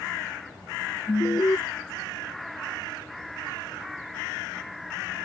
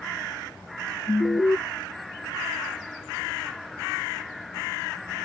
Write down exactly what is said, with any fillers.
(no speech)